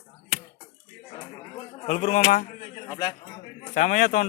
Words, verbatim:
கொழுப்புரு மாமா செமையா தோணும்.